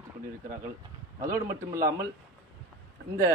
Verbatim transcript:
கொண்டிருக்கிறார்கள். அதோடு மட்டுமில்லாமல் இந்த